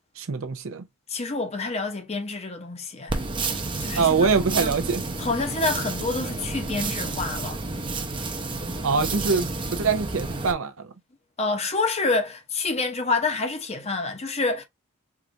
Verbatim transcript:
什么东西的？其实我不太了解编制这个东西。啊，我也不太了解。好像现在很多都是去编制化了。啊，就是不再是铁饭碗了。呃，说是去编制化，但还是铁饭碗，就是